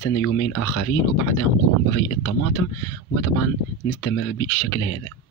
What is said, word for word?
نستنى يومين آخرين وبعدها نقوم بري الطماطم، وطبعا نستمر بالشكل هذا.